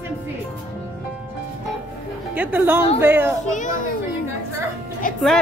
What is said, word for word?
Get the long veil. It's